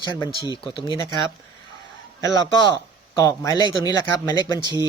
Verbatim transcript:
ชั้นบัญชีกดตรงนี้นะครับแล้วเราก็กรอกหมายเลขตรงนี้แหละครับหมายเลขบัญชี